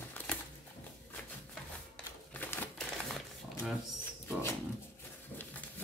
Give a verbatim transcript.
Awesome.